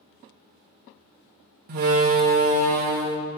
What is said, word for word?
(no speech)